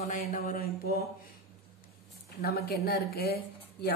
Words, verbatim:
என்ன வரும் இப்போ நமக்கு என்ன இருக்கு